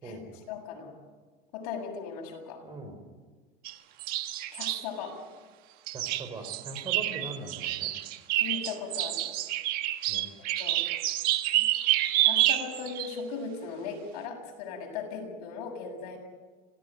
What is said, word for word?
うん、違うかな。答え見てみましょうか。うん、キャッサバ。キャッサバ。キャッサバって何なんだろうね。聞いたことある。ね、キャッサバという植物の根から作られたでんぷんを現在